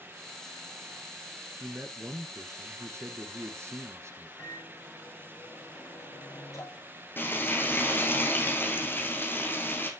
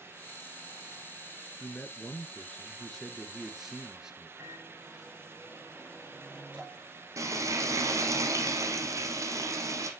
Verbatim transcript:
We met one person who said that he had seen a snake.